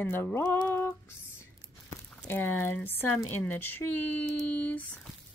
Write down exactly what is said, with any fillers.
in the rocks and some in the trees.